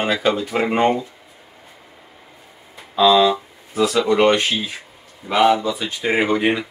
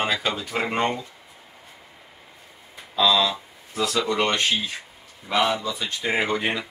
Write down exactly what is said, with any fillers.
nechat vytvrdnout a zase o dalších dvanáct dvacet čtyři hodin